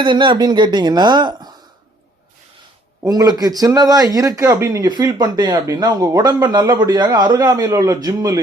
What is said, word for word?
இது என்ன அப்படின்னு கேட்டிங்கன்னா, உங்களுக்கு சின்னதாக இருக்குது அப்படின்னு நீங்கள் ஃபீல் பண்ணிட்டீங்க அப்படின்னா உங்கள் உடம்பை நல்லபடியாக அருகாமையில் உள்ள ஜிம்மில்